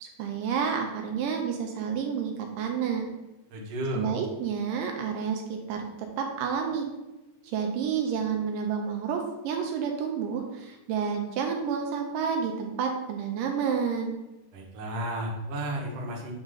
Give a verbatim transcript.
supaya akarnya bisa saling mengikat tanah. Setuju. Sebaiknya area sekitar tetap alami. Jadi jangan menebang mangrove yang sudah tumbuh dan jangan buang sampah di tempat penanaman. Baiklah. Wah, informasi